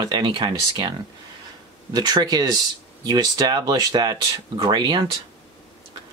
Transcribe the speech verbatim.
with any kind of skin. The trick is you establish that gradient